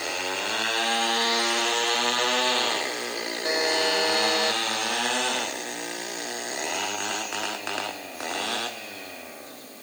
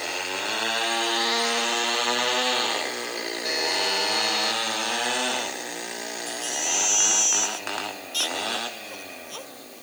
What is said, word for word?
(no speech)